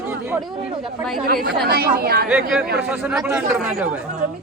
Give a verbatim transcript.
migration एक प्रशासन अपना अंडर में जब है